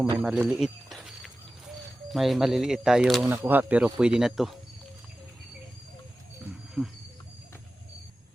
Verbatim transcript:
May maliliit. May maliliit tayong nakuha pero pwede na to.